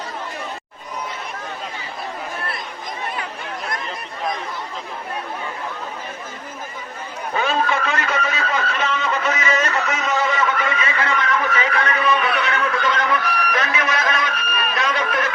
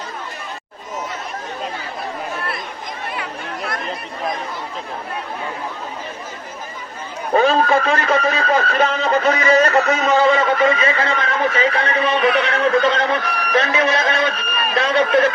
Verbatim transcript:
ওই কচুরি কচুরি পশ্চিরাম কচুরি রে কচুরি বড় বড় কচুরি যেখানে বানাবো সেইখানে ভূত কাটাবো ভূত কাটাবো দণ্ডে মোড়া কাটাবো